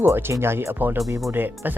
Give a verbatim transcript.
ကိုအချင်းချင်းအဖော်လုပ်ပေးဖို့တဲ့ပတ်